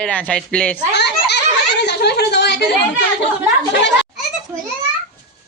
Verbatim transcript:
Side please.